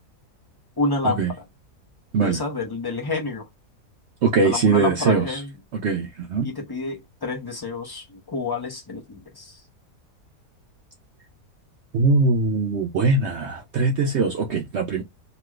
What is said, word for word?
una Ok, lámpara, de vale. esas del, del genio, Ok, una, lám- sí, una de lámpara de deseos. genio, Ok, ajá. y te pide tres deseos. ¿Cuáles eliges? Uh, buena. Tres deseos. Ok, la primera.